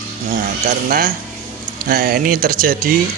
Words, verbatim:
Nah, karena nah ini terjadi